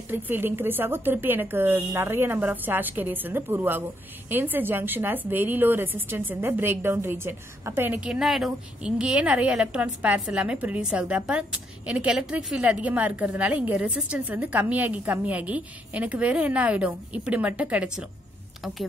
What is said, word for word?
electric field increase ஆகும் திருப்பி எனக்கு நிறைய number of charge carriers வந்து உருவாகும் hence a junction has very low resistance in the breakdown region அப்ப எனக்கு என்ன ஆயிடும் இங்கேயே நிறைய electrons pairs எல்லாமே produce ஆகுது அப்ப எனக்கு electric field அதிகமா இருக்குறதுனால இங்க resistance வந்து கம்மியாகி கம்மியாகி எனக்கு வேற என்ன ஆயிடும் இப்படி மட்டும் கிடைச்சிரும் ஓகே